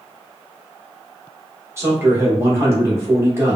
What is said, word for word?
Sumter had one hundred forty guns.